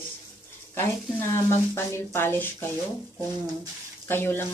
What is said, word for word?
Kahit na magpa-nail polish kayo, kung kayo lang